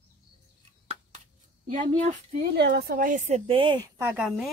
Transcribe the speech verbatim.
E a minha filha, ela só vai receber pagamento